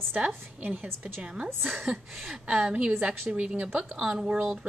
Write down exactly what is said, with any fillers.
stuff in his pajamas. um, he was actually reading a book on world